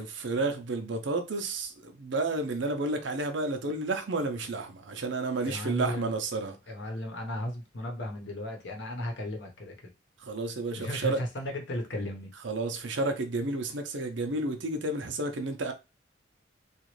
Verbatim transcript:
فراخ بالبطاطس بقى من اللي انا بقول لك عليها بقى، لا تقول لي لحمه ولا مش لحمه، عشان انا يا ماليش في اللحمه انا معلم، الصراحه. يا معلم انا هظبط منبه من دلوقتي، انا انا هكلمك كده كده. خلاص يا باشا، في مش مش شرق. هستناك انت اللي تكلمني. خلاص في شرك الجميل وسناكسك الجميل، وتيجي تعمل حسابك ان انت